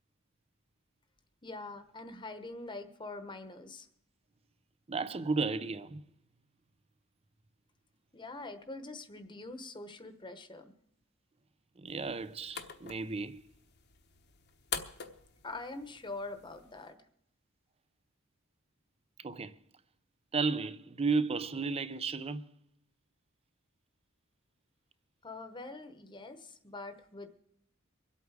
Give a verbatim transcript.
Yeah, and hiding like for minors. That's a good idea. Yeah, it will just reduce social pressure. Yeah, it's maybe. I am sure about that. Okay. Tell me, do you personally like Instagram? Uh, well, yes, but with